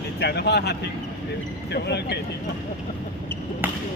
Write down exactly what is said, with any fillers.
你讲的话他听，全部人可以听。